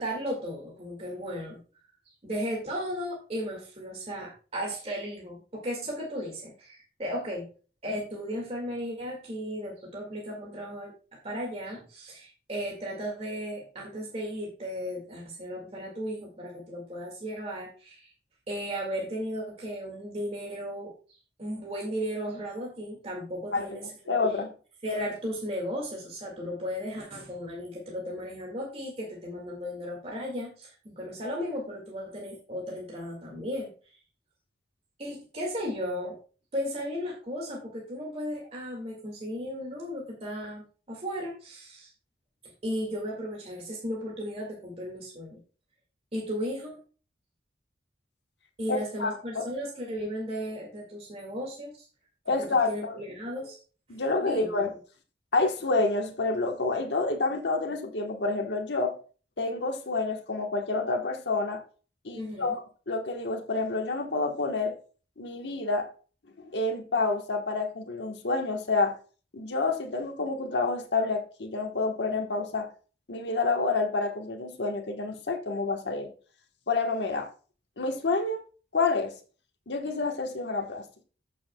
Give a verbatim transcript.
darlo todo, como que bueno, dejé todo y me fui, o sea, hasta el hijo, porque eso que tú dices, de, ok, estudia enfermería aquí, después tú aplicas por un trabajo para allá, eh, trata de, antes de irte, hacerlo para tu hijo, para que te lo puedas llevar, eh, haber tenido que un dinero, un buen dinero ahorrado aquí, tampoco Ay, tienes de otra. cerrar tus negocios, o sea, tú no puedes dejar con alguien que te lo esté manejando aquí, que te esté mandando dinero para allá, aunque no sea lo mismo, pero tú vas a tener otra entrada también. Y qué sé yo, pensar bien las cosas, porque tú no puedes, ah, me conseguí un novio que está afuera y yo voy a aprovechar, esa es mi oportunidad de cumplir mi sueño. ¿Y tu hijo? ¿Y las demás Exacto, personas que viven de, de tus negocios? Porque tú tienes exacto. empleados. Yo lo que digo es, Dime. hay sueños, por ejemplo, como hay todo, y también todo tiene su tiempo. Por ejemplo, yo tengo sueños como cualquier otra persona, y Ujú. yo lo que digo es, por ejemplo, yo no puedo poner mi vida en pausa para cumplir un sueño. O sea, yo si tengo como que un trabajo estable aquí, yo no puedo poner en pausa mi vida laboral para cumplir un sueño que yo no sé cómo va a salir. Por ejemplo, mira, mi sueño, ¿cuál es? Yo quisiera ser cirujana plástica.